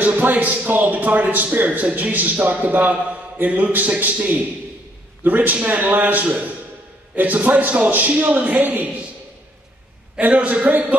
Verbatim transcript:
There's a place called departed spirits that Jesus talked about in Luke sixteen. The rich man Lazarus. It's a place called Sheol and Hades. And there was a great